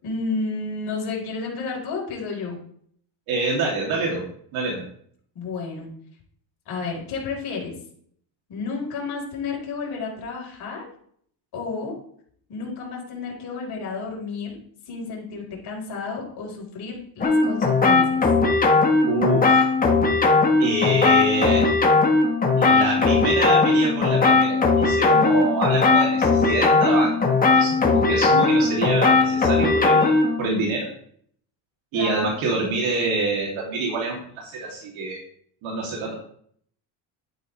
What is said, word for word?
Mm, no sé, ¿quieres empezar tú o empiezo yo? Eh, dale, dale tú, dale tú. Bueno, a ver, ¿qué prefieres? ¿Nunca más tener que volver a trabajar o nunca más tener que volver a dormir sin sentirte cansado o sufrir las consecuencias? Uf. Eh, la primera me iría por la primera. Dice como habla como de necesidad de trabajo. Entonces como que supongo que no sería necesario por el, por el dinero. Y además que Claro. dormir, eh, dormir igual es un placer, así que no, no sé tanto.